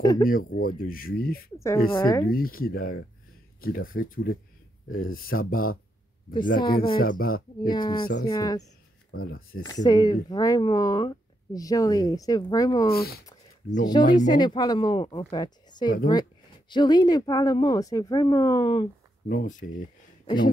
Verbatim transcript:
premier roi de Juifs. Et c'est lui qui l'a qui l'a fait tous les euh, sabbats, la reine Saba et yes, tout ça. Yes. Voilà, c'est vraiment joli. C'est vraiment... Joli, ce n'est pas le mot, en fait. Joli n'est pas le mot, c'est vraiment... Non, c'est...